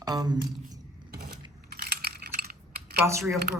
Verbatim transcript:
um, battery operated